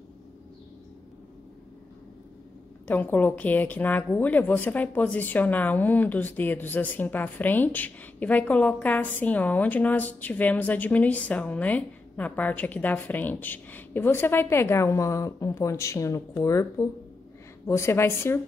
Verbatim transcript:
Então, coloquei aqui na agulha, você vai posicionar um dos dedos assim pra frente e vai colocar assim, ó, onde nós tivemos a diminuição, né? Na parte aqui da frente. E você vai pegar uma, um pontinho no corpo, você vai circular